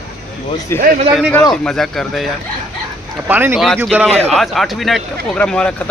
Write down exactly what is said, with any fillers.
मजाक नहीं करो, मजाक कर दे यार। पानी निकली क्यों गला में? आज आठवीं नाइट का प्रोग्राम हमारा खत्म।